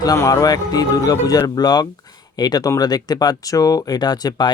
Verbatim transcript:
আরও একটি দুর্গাপূজার ব্লগ। এইটা তোমরা দেখতে পাচ্ছ, এটা হচ্ছে পায়ে